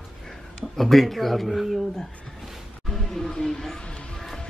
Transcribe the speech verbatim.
Bem caro.